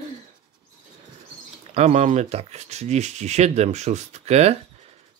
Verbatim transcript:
A mamy tak, trzydzieści siedem szóstkę